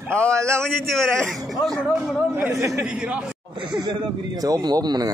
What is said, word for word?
அவெல்லாம் முடிஞ்சு வர ஓபன் ஓபன் ஓபன் ஓபன் பண்ணுங்க.